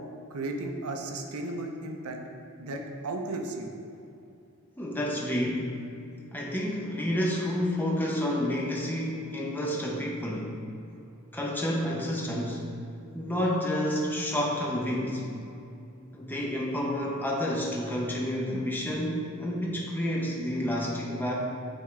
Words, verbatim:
creating a sustainable impact that outlives you. That's deep. I think leaders who focus on legacy invest in people, culture, and systems, not just short term wins. They empower others to continue the vision, and which creates the lasting impact.